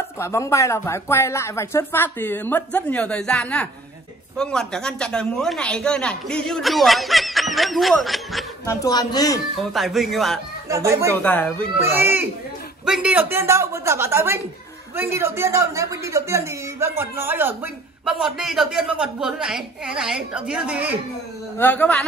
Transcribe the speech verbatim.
Quả bóng bay là phải quay lại vạch xuất phát thì mất rất nhiều thời gian nhá. Con Ngọt chẳng ăn chặn đời múa này cơ này, đi chứ đùa vẫn thua. Làm trò làm gì? Không, tại Vinh các bạn. Tại Vinh cầu tài, Vinh cầu tài. Vinh đi đầu tiên đâu, con giả bảo tại Vinh. Vinh đi đầu tiên đâu, nếu Vinh đi đầu tiên thì bác Ngọt nói được. Vinh, bác Ngọt đi đầu tiên, bác Ngọt vừa thế này, thế này, đồng chí làm gì? Rồi các bạn